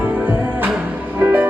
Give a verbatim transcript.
(no speech)